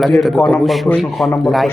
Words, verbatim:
লাগে তবে অবশ্যই লাইক